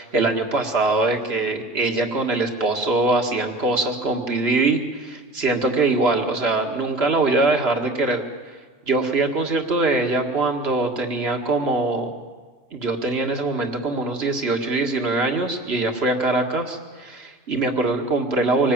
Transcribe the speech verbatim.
el año pasado de que ella con el esposo hacían cosas con P. Diddy, siento que igual, o sea, nunca la voy a dejar de querer. Yo fui al concierto de ella cuando tenía como, yo tenía en ese momento como unos dieciocho y diecinueve años y ella fue a Caracas y me acuerdo que compré la boleta